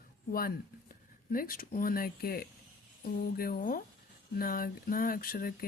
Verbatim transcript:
One. Next ಓನಕ್ಕೆ ಓಗೆ ಓ, ನಾ ನಾ ಅಕ್ಷರಕ್ಕೆ